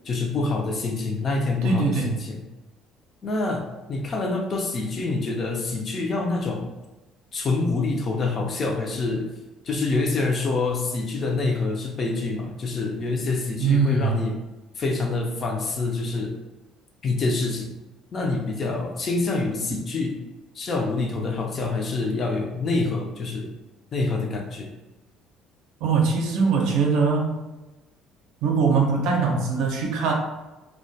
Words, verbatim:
就是不好的心情，那一天不好的心情。那你看了那么多喜剧，你觉得喜剧要那种纯无厘头的好笑，还是就是有一些人说喜剧的内核是悲剧嘛？就是有一些喜剧会让你非常的反思，就是一件事情。那你比较倾向于喜剧是要无厘头的好笑，还是要有内核，就是内核的感觉？哦，其实我觉得，如果我们不带脑子的去看，